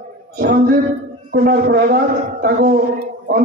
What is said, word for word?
Sanjeev Kumar Prahlad Tako